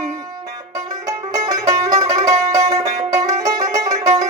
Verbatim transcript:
(no speech)